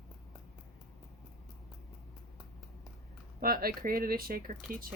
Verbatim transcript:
But I created a shaker keychain.